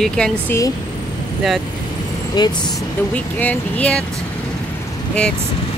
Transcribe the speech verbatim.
You can see that it's the weekend, yet it's